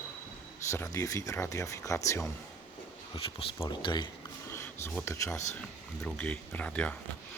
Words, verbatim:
z radiafikacją Rzeczypospolitej, złote czasy drugiej radia